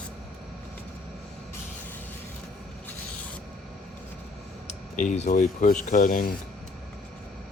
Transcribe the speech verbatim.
Easily push cutting.